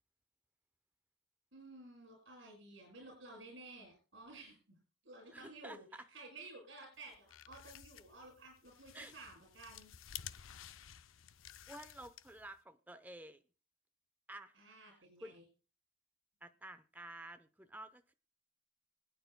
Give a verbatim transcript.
อืมลบอะไรดีอ่ะไม่ลบเราได้แน่อ้อเราจะต้องอยู่ใครไม่อยู่ก็แล้วแต่อ้อต้องอยู่อ้อลบอ่ะลบมือที่สามละกันอ้วนลบคนรักของตัวเองอ่ะอ่าเป็นไงคุณอ่ะต่างกันคุณอ้อก็